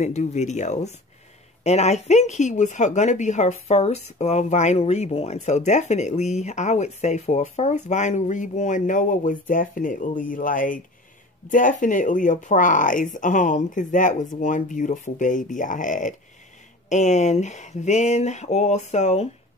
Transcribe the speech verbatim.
didn't do videos. And I think he was going to be her first uh, Vinyl Reborn. So definitely, I would say for a first Vinyl Reborn, Noah was definitely like, definitely a prize. Um, because that was one beautiful baby I had. And then also,